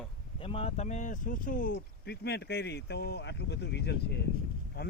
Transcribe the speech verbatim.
એમાં તમે શું શું ટ્રીટમેન્ટ કરી તો આટલું બધું રિઝલ્ટ છે?